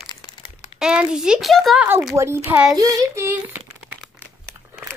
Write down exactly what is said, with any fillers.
And Ezekiel got a Woody Pez.